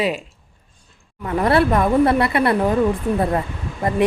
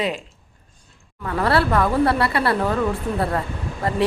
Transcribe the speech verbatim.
మనవరాలు బాగుందన్నాక నా నోరు ఊరుతుందర్రా. మరి